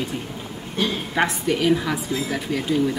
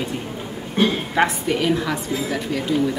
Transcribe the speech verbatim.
That's the enhancement that we are doing with